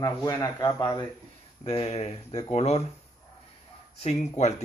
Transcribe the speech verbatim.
Una buena capa de, de, de color sin cuartiz.